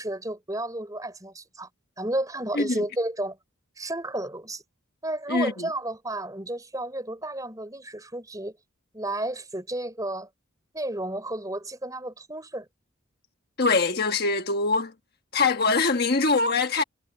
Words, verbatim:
是就不要落入爱情的俗套，咱们就探讨一些嗯这种深刻的东西。那如果这嗯样的话，我们就需要阅读大量的历史书籍，来使这个内容和逻辑更加的通顺。对，就是读泰国的名著或者泰